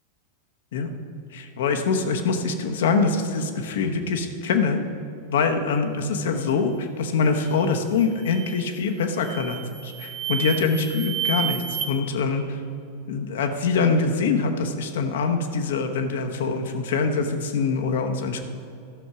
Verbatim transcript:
Ja. Aber ich muss ich muss nicht sagen, dass ich dieses Gefühl wirklich kenne, weil, ähm, es ist ja so, dass meine Frau das unendlich viel besser kann als ich. Und die hat ja nicht geübt, gar nichts. Und, ähm, als sie dann gesehen hat, dass ich dann abends diese wenn wir vor vom Fernseher sitzen oder uns